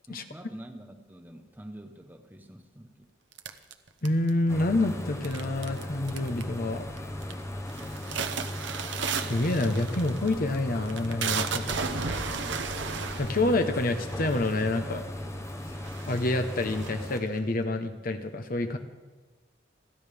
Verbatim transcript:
ショパンと何があったの？でも誕生日とかクリスマスの時。うーん、何だったっけな、誕生日とかは。すげえな、逆に覚えてないな、もう何だったか。兄弟とかにはちっちゃいものをね、なんかあげ合ったりみたいにしたけどね、ビレバン行ったりとか、そういうか